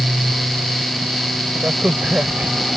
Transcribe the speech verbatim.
That's cool.